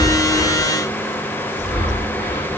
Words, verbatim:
(no speech)